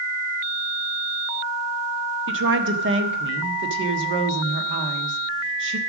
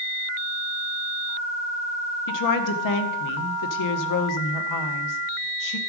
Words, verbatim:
He tried to thank me, the tears rose in her eyes. She